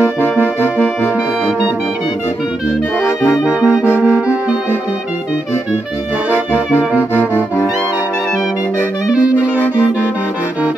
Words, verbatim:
(no speech)